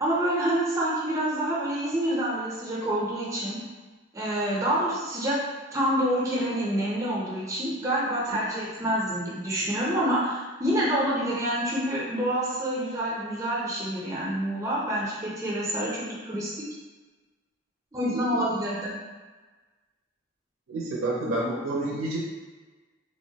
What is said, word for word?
Ama böyle, hani, sanki biraz daha böyle İzmir'den bile sıcak olduğu için, eee, daha doğrusu sıcak tam doğru kelime değil, nemli olduğu için galiba tercih etmezdim gibi düşünüyorum ama yine de olabilir yani çünkü doğası güzel güzel bir şehir yani Muğla. Bence Fethiye vs. çok da turistik. O yüzden olabilirdi. Neyse kanka ben bu konuyu gece